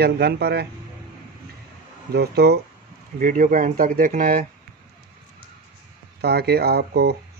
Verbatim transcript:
Gun पर है। दोस्तों वीडियो को एंड तक देखना है ताकि आपको